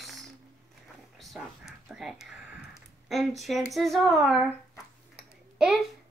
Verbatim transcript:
Stop. Okay. And chances are, if